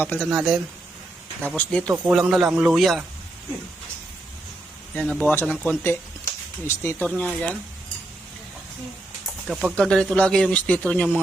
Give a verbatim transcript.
Papalitan natin. Tapos dito kulang na lang luya. Yan, nabawasan ng konti. Yung stator niya, yan. Kapag ka ganito lagi yung stator niya mga